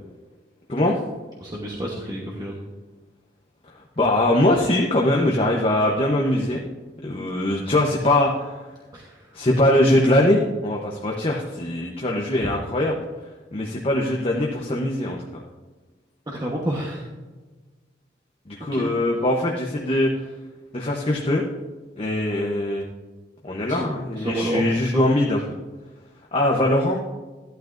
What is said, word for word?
Comment? On s'amuse pas sur League of Legends. Bah moi si quand même j'arrive à bien m'amuser. Euh, tu vois c'est pas c'est pas le jeu de l'année, on va pas se mentir. C'est- Tu vois le jeu est incroyable, mais c'est pas le jeu de l'année pour s'amuser en tout cas. Ah, clairement pas. Du coup Ok. euh, bah en fait j'essaie de, de faire ce que je peux et on est là, hein. Dans Et je, suis- Valorant. je joue en mid un peu. Ah Valorant?